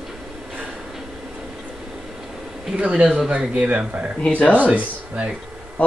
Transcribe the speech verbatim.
He really does look like a gay vampire. He does. Like.